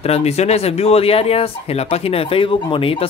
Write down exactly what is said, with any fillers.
Transmisiones en vivo diarias en la página de Facebook Moneditas